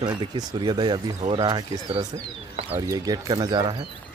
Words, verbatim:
देखिए सूर्योदय अभी हो रहा है किस तरह से, और ये गेट का नज़ारा है।